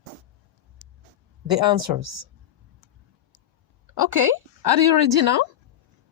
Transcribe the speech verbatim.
the answers. Okay, are you ready now?